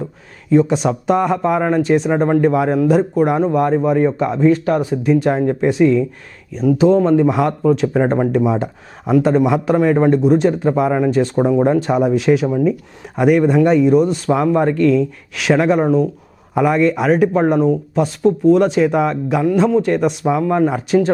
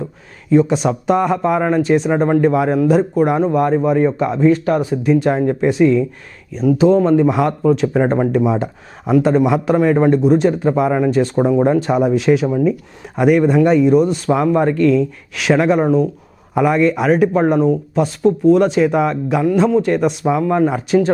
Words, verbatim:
ఈ యొక్క సప్తాహ పారాయణం చేసినటువంటి వారందరికీ కూడాను వారి వారి యొక్క అభీష్టాలు సిద్ధించాయని చెప్పేసి ఎంతోమంది మహాత్ములు చెప్పినటువంటి మాట. అంతటి మహత్తరమైనటువంటి గురుచరిత్ర పారాయణం చేసుకోవడం కూడా చాలా విశేషమండి. అదేవిధంగా ఈరోజు స్వామివారికి శనగలను అలాగే అరటిపళ్లను పసుపు పూల చేత గంధము చేత స్వామివారిని అర్చించడం